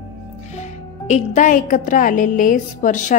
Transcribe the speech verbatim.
एकदा एकत्र आलेले स्पर्शा